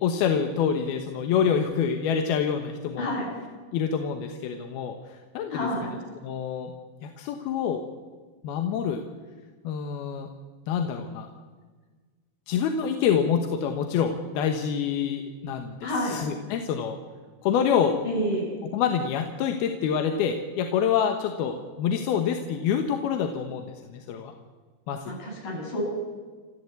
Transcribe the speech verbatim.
おっしゃる通りで、その要領よくやれちゃうような人もはい。いると思うんですけれども、なんていうんですかね、はい。その約束を守る、うーん、なんだろうな、自分の意見を持つことはもちろん大事なんではい。すよね。その、この量、ええ。ここまでにやっといてって言われて、いや、これはちょっと無理そうですっていうところだと思うんですよね、それは。まま、ず。確かにそう